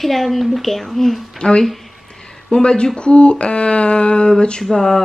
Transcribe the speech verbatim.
J'ai pris le bouquet. Hein. Ah oui. Bon bah du coup, euh, bah, tu vas